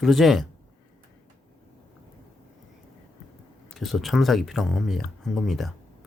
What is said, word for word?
그러지? 그래서 참삭이 필요한 겁니다. 한 겁니다.